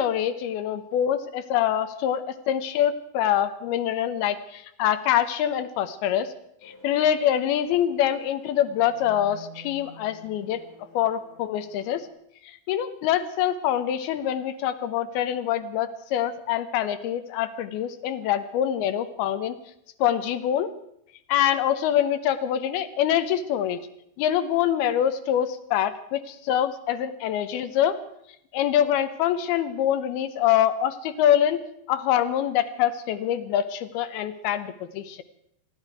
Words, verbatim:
storage, you know, bones as a store essential uh, mineral like uh, calcium and phosphorus, relate, uh, releasing them into the blood uh, stream as needed for homeostasis. You know, blood cell foundation, when we talk about red and white blood cells and platelets are produced in red bone marrow found in spongy bone. And also when we talk about, you know, energy storage, yellow bone marrow stores fat which serves as an energy reserve. Endocrine function, bone release uh, osteocolin, a hormone that helps regulate blood sugar and fat deposition.